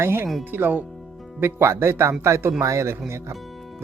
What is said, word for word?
ไม้แห้งที่เราไปกวาดได้ตามใต้ต้นไม้อะไรพวกนี้ครับ